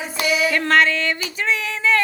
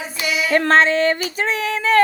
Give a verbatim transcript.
મારે વીજળી ને